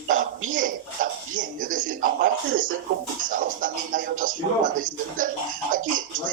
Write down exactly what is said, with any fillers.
también, también, es decir, aparte de ser compulsados, también hay otras formas de extender. Aquí